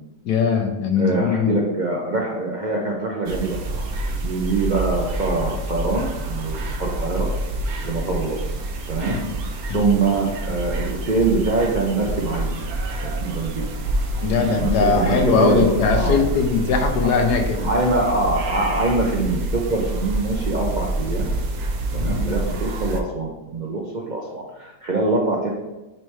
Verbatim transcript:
ياه، ده من آه، احكي زمان. لك، آه، رحله هي كانت رحله جميله بصراحه. دي دي بقى طا- طيران من سفر القاهره لمطار الاقصر. تمام. ثم آه، الاوتيل بتاعي كان مركب عليه، كان اسمه زنجير. ده ده انت مركب حلو قوي، مركب انت قفلت اه المساحه كلها هناك كده. عايمه آه، ع- عايمه في النيل، تفضل في النيل ماشي اربع ايام. تمام، لغايه ما توصل لاسوان، من الاقصر لاسوان. خلال الاربع ايام